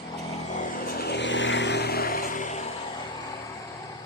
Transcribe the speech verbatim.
(no speech)